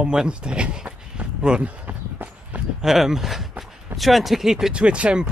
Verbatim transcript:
on Wednesday run. Um, trying to keep it to a tempo.